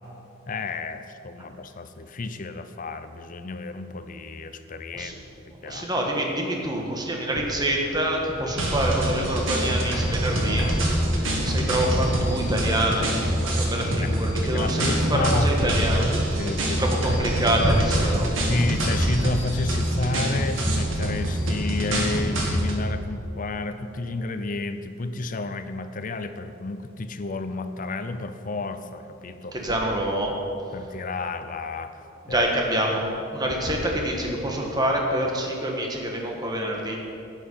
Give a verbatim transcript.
Eh, insomma, abbastanza difficile da fare, bisogna avere un po' di esperienza, più che Se no, altro. dimmi, dimmi tu, consigliami la ricetta che posso fare quando vengono qua i miei amici venerdì. Se sei bravo a fare tu italiana, una bella figura, perché devo sempre fare una cosa italiana, è troppo complicata, mi sa. Sì, cioè, se io te la facessi fare, ci metteresti, eh, devi andare a comprare tutti gli ingredienti, poi ti servono anche i materiali, perché comunque ti ci vuole un mattarello per forza, Che capito? già non Per ho. tirarla. Dai, cambiamo. Una ricetta che dici che posso fare per cinque amici che vengono qua venerdì.